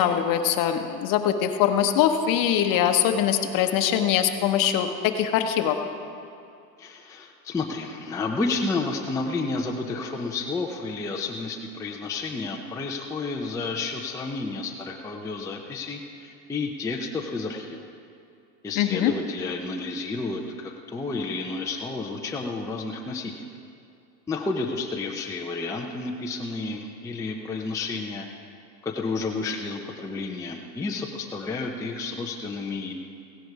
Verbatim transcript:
Устанавливаются забытые формы слов и- или особенности произношения с помощью таких архивов? Смотри, обычно восстановление забытых форм слов или особенностей произношения происходит за счет сравнения старых аудиозаписей и текстов из архивов. Мгм. Исследователи анализируют, как то или иное слово звучало у разных носителей. Находят устаревшие варианты, написанные или произношения, которые уже вышли из употребления, и сопоставляют их с родственными им.